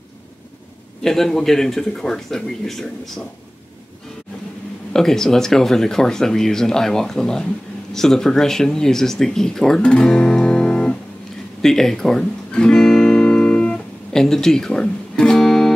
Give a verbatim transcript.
And then we'll get into the chords that we use during the song. Okay, so let's go over the chords that we use in I Walk the Line. So the progression uses the E chord, the A chord, and the D chord.